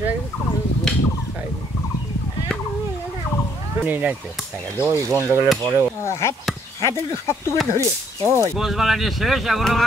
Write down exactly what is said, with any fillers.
হাত হাত একটু শক্ত করে ধরে ওই গোসবালা নিয়ে শেষ এখন